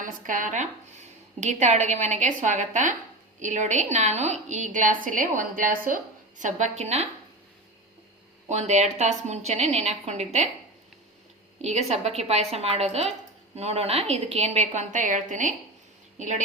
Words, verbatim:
ನಮಸ್ಕಾರ, ಗೀತಾ ಅಡುಗೆ ಮನೆಗೆ ಸ್ವಾಗತ. ಇಲ್ಲಿ ನೋಡಿ, ನಾನು ಈ ಗ್ಲಾಸಲ್ಲಿ ಒಂದು ಗ್ಲಾಸು ಸಬ್ಬಕ್ಕಿನ ಒಂದು ಎರಡು ತಾಸು ಮುಂಚೆನೇ ನೆನೆಹಾಕ್ಕೊಂಡಿದ್ದೆ. ಈಗ ಸಬ್ಬಕ್ಕಿ ಪಾಯಸ ಮಾಡೋದು ನೋಡೋಣ. ಇದಕ್ಕೆ ಏನು ಬೇಕು ಅಂತ ಹೇಳ್ತೀನಿ. ಇಲ್ಲಿ ನೋಡಿ,